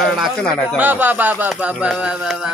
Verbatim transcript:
നടക്കുന്നുണ്ട്.